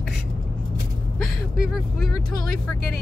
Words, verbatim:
we were we were totally forgetting.